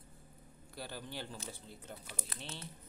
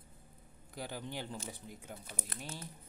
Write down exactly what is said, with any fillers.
garamnya lima belas miligram. Kalau ini